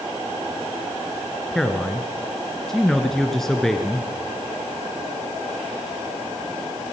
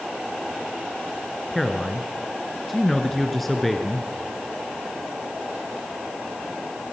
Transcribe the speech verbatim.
Caroline, do you know that you have disobeyed me?